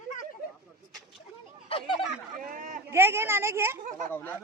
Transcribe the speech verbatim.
घे घे नाणे घे.